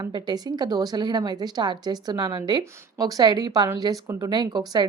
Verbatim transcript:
అని పెట్టేసి ఇంకా దోశలు వేయడం అయితే స్టార్ట్ చేస్తున్నానండి. ఒక సైడ్ ఈ పనులు చేసుకుంటూనే ఇంకొక సైడ్